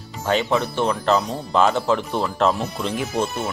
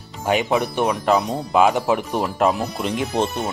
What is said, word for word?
భయపడుతూ ఉంటాము, బాధపడుతూ ఉంటాము, కృంగిపోతూ